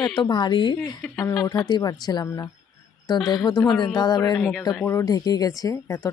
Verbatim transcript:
এত ভারী আমি ওঠাতেই পারছিলাম না। তো দেখো তোমাদের দাদা ভাইয়ের মুখটা পুরো ঢেকে গেছে, এত